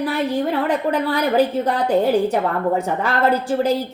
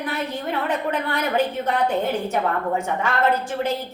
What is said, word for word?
എന്നാൽ ജീവനോടെ കുടൽമാല പറിക്കുക. തേളീച്ച പാമ്പുകൾ സദാ കടിച്ചു വിടയിക്കും.